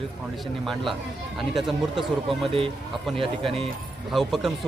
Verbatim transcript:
फाउंडेशनने मांडला आणि त्याचा मूर्त स्वरूपामध्ये आपण या ठिकाणी हा उपक्रम